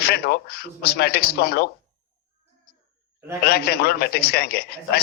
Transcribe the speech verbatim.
Different हो, उस matrix को हम लोग रेक्टेंगुलर मैट्रिक्स कहेंगे।